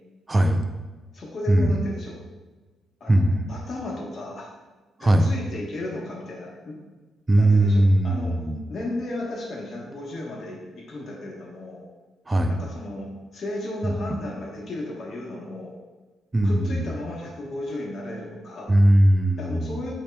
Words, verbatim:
はい。うん。うん。はい。うーなんて言うんでしょう、あの、ん。年齢は確かにひゃくごじゅうまで行くんだけれども、はい。なんかその、正常なうんうん。判断ができるとかいうのも、うーくっついたん。ままひゃくごじゅうになれるのうーか、だからもうそういん。う